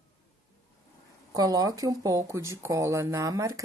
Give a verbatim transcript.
Coloque um pouco de cola na marcação